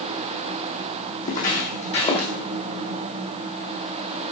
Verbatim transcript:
(no speech)